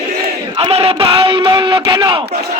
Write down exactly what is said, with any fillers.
আমার ভাই মরল কেন?